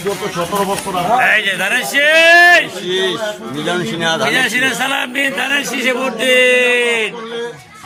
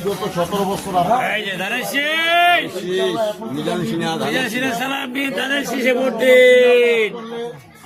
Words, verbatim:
গত সতেরো বছর এই যে ধানের শীষ মিজান সিনহা মিজান সিনহা সালাম দিন ধানের শীষে ভোট দিন।